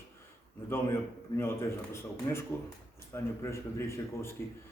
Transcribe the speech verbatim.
Недавно я про нього теж написав книжку, останню притчу Андрій Чайковський.